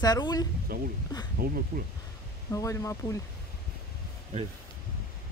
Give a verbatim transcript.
Ça roule? Ça roule. Ça roule ma poule. Ça roule ma poule. Allez.